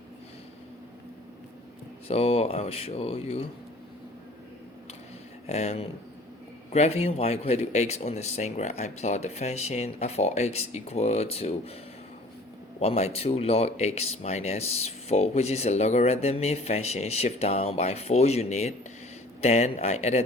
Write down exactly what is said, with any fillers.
So I'll show you. And graphing y equal to x on the same graph, I plot the function f of x equal to one by two log x minus four, which is a logarithmic function shift down by four units. Then I added